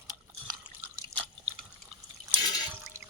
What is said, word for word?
(no speech)